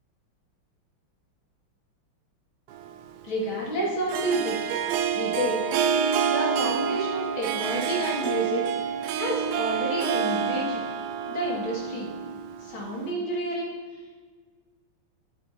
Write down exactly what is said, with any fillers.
Regardless of the de- debate, the foundation of technology and music has already enriched the industry. Sound engineering